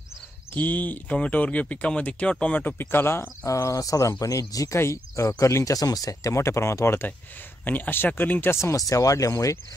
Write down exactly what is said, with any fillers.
की टोमॅटोवर्गीय पिकामध्ये किंवा टोमॅटो पिकाला साधारणपणे जी काही कर्लिंगच्या समस्या आहेत त्या मोठ्या प्रमाणात वाढत आहे आणि अशा कर्लिंगच्या समस्या वाढल्यामुळे